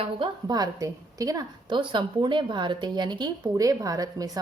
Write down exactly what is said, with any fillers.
क्या होगा, भारते, ठीक है ना। तो संपूर्ण भारते यानी कि पूरे भारत में,